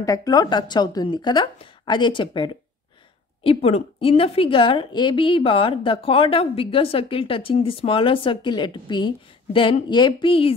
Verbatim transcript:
కాంటాక్ట్లో టచ్ అవుతుంది కదా, అదే చెప్పాడు. ఇప్పుడు in the figure AB bar the card of bigger circle touching the smaller circle at P, then AP is